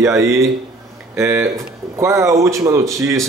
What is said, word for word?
E aí, é, qual é a última notícia?